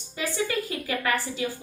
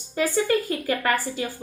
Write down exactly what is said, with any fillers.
specific heat capacity of